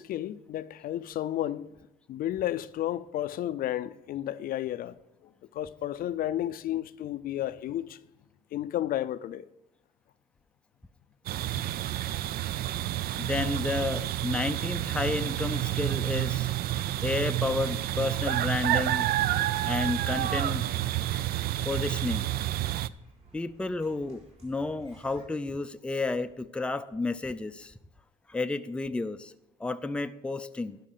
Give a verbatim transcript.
skill that helps someone build a strong personal brand in the A I era because personal branding seems to be a huge income driver today. Then the nineteenth high income skill is A I powered personal branding and content positioning. People who know how to use A I to craft messages, edit videos, automate posting,